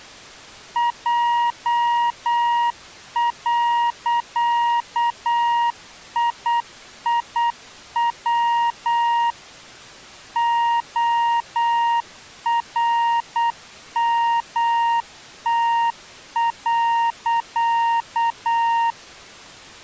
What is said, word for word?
(no speech)